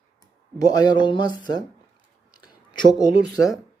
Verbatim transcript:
bu ayar olmazsa, çok olursa